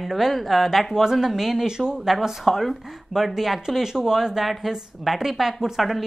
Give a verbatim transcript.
And well, uh, that wasn't the main issue that was solved, but the actual issue was that his battery pack would suddenly